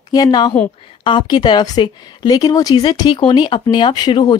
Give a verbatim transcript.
या ना हो आपकी तरफ से, लेकिन वो चीज़ें ठीक होनी अपने आप शुरू हो